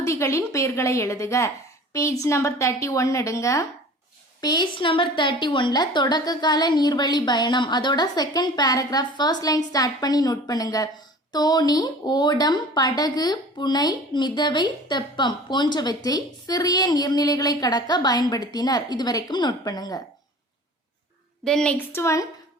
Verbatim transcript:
பகுதிகளின் பெயர்களை எழுதுக. பேஜ் நம்பர் தேர்ட்டி ஒன் எடுங்க. பேஜ் நம்பர் தேர்ட்டி ஒன்ல தொடக்க கால நீர்வழி பயணம் அதோட second paragraph first line start பண்ணி நோட் பண்ணுங்க. தோணி, ஓடம், படகு, புனை, மிதவை, தெப்பம் போன்றவற்றை சிறிய நீர்நிலைகளை கடக்க பயன்படுத்தினர். இதுவரைக்கும் நோட் பண்ணுங்க. Then next one,